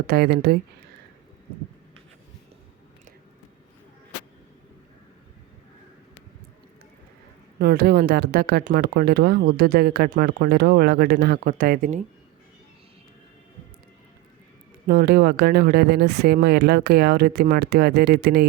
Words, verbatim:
ಗೊತ್ತಾಯಿದೇನ್ರಿ. ನೋಡಿರಿ, ಒಂದು ಅರ್ಧ ಕಟ್ ಮಾಡ್ಕೊಂಡಿರುವ ಉದ್ದದಾಗೆ ಕಟ್ ಮಾಡ್ಕೊಂಡಿರೋ ಉಳ್ಳಾಗಡ್ಡಿನ ಹಾಕೋತಾ ಇದ್ದೀನಿ. ನೋಡಿರಿ, ಒಗ್ಗರಣೆ ಹೊಡೆಯೋದೇನು ಸೇಮ್ ಎಲ್ಲದಕ್ಕೂ ಯಾವ ರೀತಿ ಮಾಡ್ತೀವಿ ಅದೇ ರೀತಿಯೇ